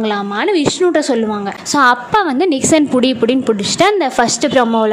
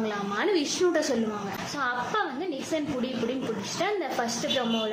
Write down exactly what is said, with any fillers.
விஷ்ணுகிட்ட சொல்லுவாங்க. ஸோ அப்போ வந்து நிக்சன் புடி புடின்னு பிடிச்சிட்டு அந்த ஃபஸ்ட்டு ப்ரோமோவில்